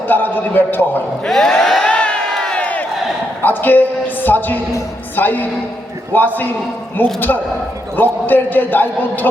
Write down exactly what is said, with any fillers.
তারা যদি ব্যর্থ হয়। আজকে সাজিদ, সাইদ, ওয়াসিম, মুগ্ধর রক্তের যে দায়বদ্ধ